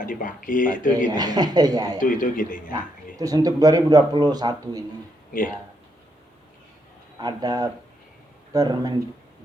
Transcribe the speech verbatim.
dipakai itu gitu ya. ya, itu ya. itu gitu ya. Nah, okay. Terus untuk dua ribu dua puluh satu ini yeah. uh, ada Permen